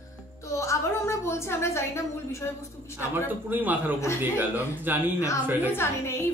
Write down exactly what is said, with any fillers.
তো আবারও আমরা বলছি আমরা জানি না মূল বিষয়বস্তু কি, আমার তো পুরোই মাথার উপর দিয়ে গেল, আমি তো জানি না বিষয়টা, আমিও জানি না। এই